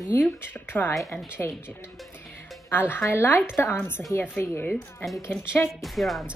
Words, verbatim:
You try and change it. I'll highlight the answer here for you, and you can check if your answer